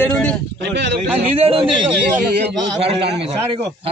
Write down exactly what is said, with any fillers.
నీదేడుంది